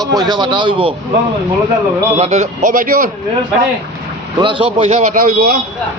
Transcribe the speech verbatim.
পয়সা বাটা হইব ও বাইদেউ তোরা সব পয়সা বাটা হইব